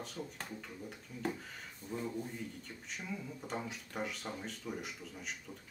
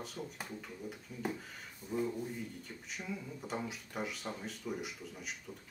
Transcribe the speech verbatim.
Ссылки тут в этой книге вы увидите. Почему? Ну, потому что та же самая история, что значит кто-то